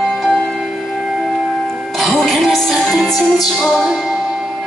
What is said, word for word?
我跟你十分清楚。